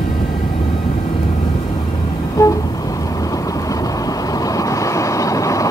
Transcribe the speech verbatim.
(no speech)